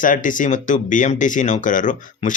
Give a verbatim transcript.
S R T C ಮತ್ತು B M T C ನೌಕರರು